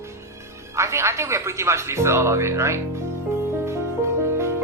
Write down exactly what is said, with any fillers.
I think I think we have pretty much listed all of it, right?